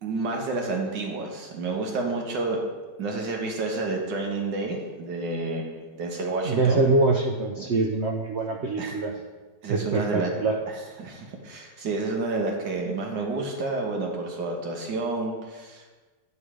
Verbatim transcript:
Más de las antiguas. Me gusta mucho, no sé si has visto esa de Training Day de Denzel Washington. Denzel Washington, sí, es una muy buena película. Esa es una de las, Espectacular. sí, esa es una de las que más me gusta, bueno, por su actuación.